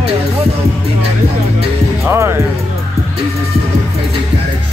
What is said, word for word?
Oh, yeah.